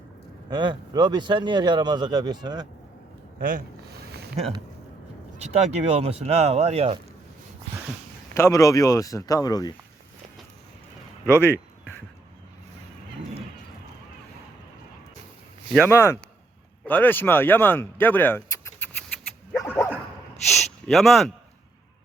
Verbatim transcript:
He? Robi sen niye yaramazlık yapıyorsun ha? He? Çıtak gibi olmuşsun ha var ya. Tam Robi olursun, tam Robi. Robi. Yaman. Karışma Yaman. Gel buraya. Şşt, Yaman.